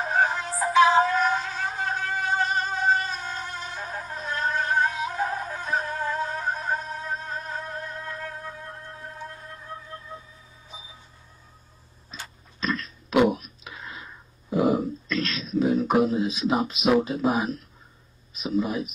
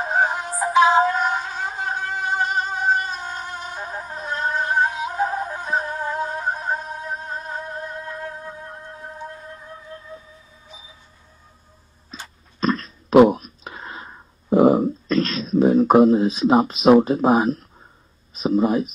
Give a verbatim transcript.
ปูเอ่อเหมือนคนสนับสนุนบ้านสำหรับ